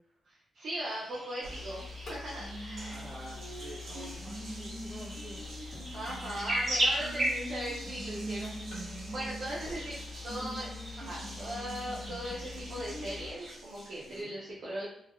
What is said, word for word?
Sí, va, poco ético. Ajá, pero ahora tengo que saber si lo hicieron. Bueno, todo ese, todo, ajá, todo, todo ese tipo de series, como que thrillers psicológicos